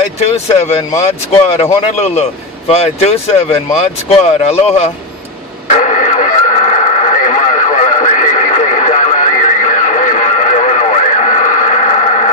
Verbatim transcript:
five two seven, Mod Squad, Honolulu. five two seven, Mod Squad, aloha.